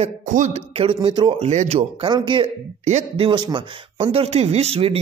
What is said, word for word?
ખુદ ખેડૂત મિત્રો લેજો, કારણ કે એક દિવસમાં પંદર થી વીસ વિડીયો